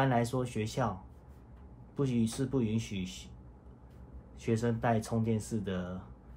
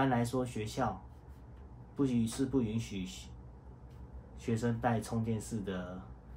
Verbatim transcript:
一般来说，学校不允是不允许学生带充电式的